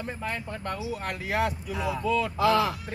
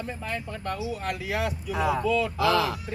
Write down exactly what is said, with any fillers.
Main pekan bau alias julobot. Ah.